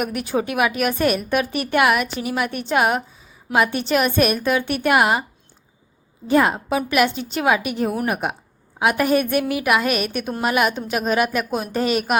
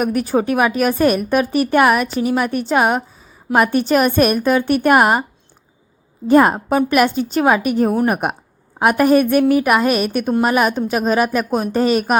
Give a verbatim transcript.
अगदी छोटी वाटी असेल तर ती त्या चिनी मातीच्या मातीचे असेल तर ती त्या घ्या, पण प्लॅस्टिकची वाटी घेऊ नका. आता हे जे मीठ आहे ते तुम्हाला तुमच्या घरातल्या कोणत्याही एका